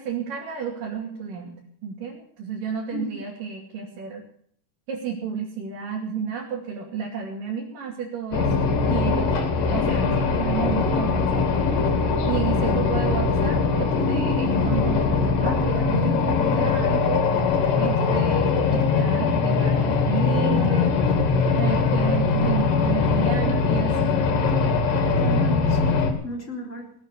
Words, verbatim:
se encarga de buscar los estudiantes, ¿entiendes? Entonces yo no tendría que, que hacer que si publicidad, que si nada, porque lo, la academia misma hace todo eso. Y, o sea, y en ese grupo de WhatsApp, este, ellos prácticamente lo que mucho mejor.